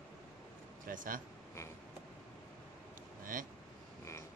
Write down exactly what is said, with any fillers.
Stress, ha? Hmm. Eh? Hmm.